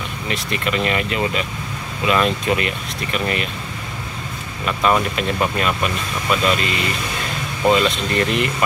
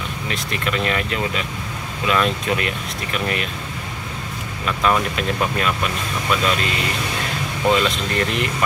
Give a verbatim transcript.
Ini stikernya aja udah udah hancur ya, stikernya ya. Nggak tahu nih penyebabnya apa nih, apa dari oil sendiri